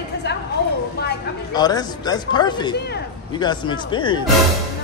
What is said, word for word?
Because I'm old. Like, I'm oh, that's that's perfect. You got some experience.